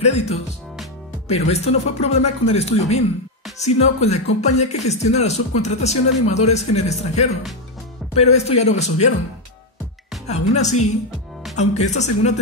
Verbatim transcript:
créditos. Pero esto no fue problema con el estudio Beam, sino con la compañía que gestiona la subcontratación de animadores en el extranjero. Pero esto ya lo resolvieron. Aún así, aunque esta segunda